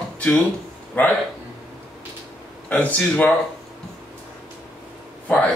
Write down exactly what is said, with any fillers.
two, right? And C is what? five.